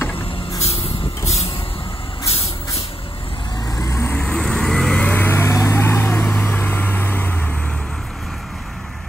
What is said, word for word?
(no speech)